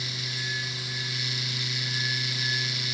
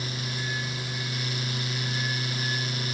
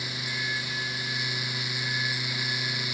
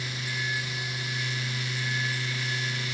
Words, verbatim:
(no speech)